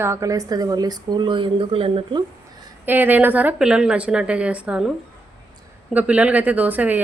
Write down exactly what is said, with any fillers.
ఆకలేస్తుంది మళ్ళీ స్కూల్లో ఎందుకు అన్నట్లు ఏదైనా సరే పిల్లలు నచ్చినట్టే చేస్తాను. ఇంకా పిల్లలకైతే దోశ వేయాలి.